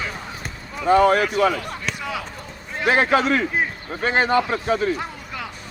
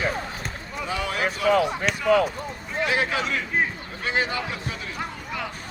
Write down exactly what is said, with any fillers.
Bravo, evo ti Vane. Begaj Kadri, begaj napred Kadri.